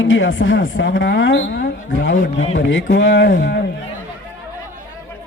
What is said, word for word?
असा सामना ground number एक वर